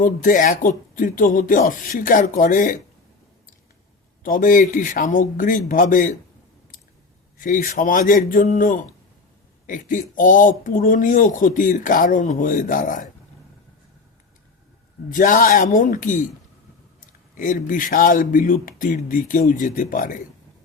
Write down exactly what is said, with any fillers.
মধ্যে একত্রিত হতে অস্বীকার করে, তবে এটি সামগ্রিকভাবে সেই সমাজের জন্য একটি অপূরণীয় ক্ষতির কারণ হয়ে দাঁড়ায়, যা এমনকি এর বিশাল বিলুপ্তির দিকেও যেতে পারে।